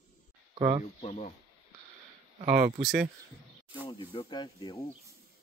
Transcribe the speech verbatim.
Quoi? Au point mort. Ah, on va pousser? Non, du blocage des roues.